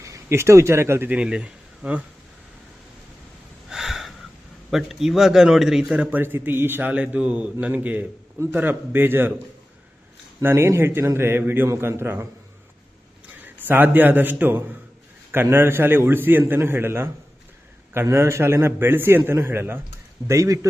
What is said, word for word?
ಎಷ್ಟೋ ವಿಚಾರ ಕಲ್ತಿದ್ದೀನಿ ಇಲ್ಲಿ. ಬಟ್ ಇವಾಗ ನೋಡಿದರೆ ಈ ಥರ ಪರಿಸ್ಥಿತಿ, ಈ ಶಾಲೆದು ನನಗೆ ಒಂಥರ ಬೇಜಾರು. ನಾನೇನು ಹೇಳ್ತೀನಂದರೆ ವಿಡಿಯೋ ಮುಖಾಂತರ, ಸಾಧ್ಯ ಆದಷ್ಟು ಕನ್ನಡ ಶಾಲೆ ಉಳಿಸಿ ಅಂತಲೂ ಹೇಳಲ್ಲ, ಕನ್ನಡ ಶಾಲೆನ ಬೆಳೆಸಿ ಅಂತಲೂ ಹೇಳಲ್ಲ. ದಯವಿಟ್ಟು